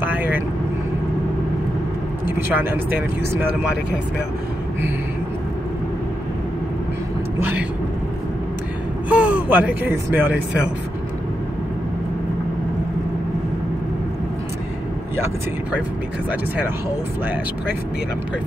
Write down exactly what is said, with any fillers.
fire, and you be trying to understand if you smell them, why they can't smell. Why they, oh, why they can't smell themselves. Y'all continue to pray for me because I just had a whole flash. Pray for me, and I'm praying.